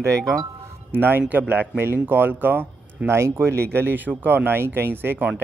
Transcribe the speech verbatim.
रहेगा, ना इनका ब्लैकमेलिंग कॉल का, ना ही कोई लीगल इशू का और ना ही कहीं से कॉन्टैक्ट